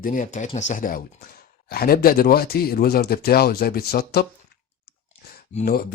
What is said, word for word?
الدنيا بتاعتنا سهله قوي. هنبدا دلوقتي الويزرد بتاعه ازاي بيتسطب.